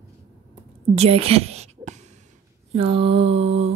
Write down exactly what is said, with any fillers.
J K. No.